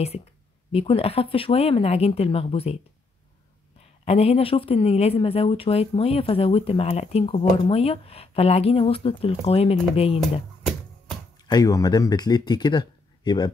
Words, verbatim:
ماسك، بيكون اخف شوية من عجينة المخبوزات. انا هنا شفت اني لازم ازود شوية مية، فزودت معلقتين كبار مية، فالعجينة وصلت للقوام اللي باين ده. ايوه مادام بتلتي كده يبقى